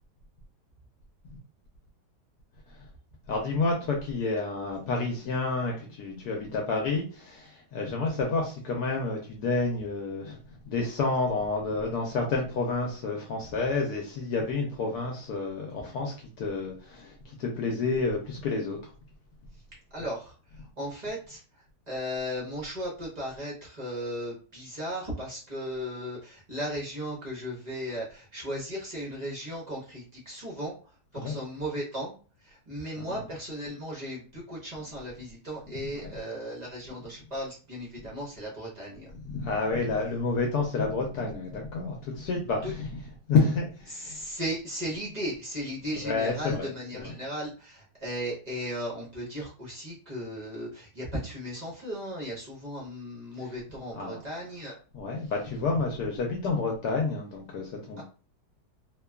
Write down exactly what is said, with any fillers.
Alors dis-moi, toi qui es un Parisien, que tu, tu habites à Paris, euh, j'aimerais savoir si quand même euh, tu daignes euh, descendre en- de- dans certaines provinces euh, françaises et s'il y avait une province euh, en France qui te, qui te plaisait euh, plus que les autres. Alors, en fait, euh, mon choix peut paraître euh, bizarre parce que la région que je vais euh, choisir, c'est une région qu'on critique souvent Ah pour bon? son mauvais temps. Mais Ah moi, bon? personnellement, j'ai eu beaucoup de chance en la visitant et euh, la région dont je parle, bien évidemment, c'est la Bretagne. Ah oui, la- le mauvais temps, c'est la Bretagne, oui, d'accord. Tout de suite, bah. Tout, C'est c'est l'idée, c'est l'idée Ouais, c'est générale de vrai, c'est manière vrai. générale. Et, et, euh, on peut dire aussi que il n'y a pas de fumée sans feu, hein. Il y a souvent un mauvais temps en Ah, Bretagne. ouais, bah tu vois, moi je- j'habite en Bretagne, donc euh, ça tombe Ah,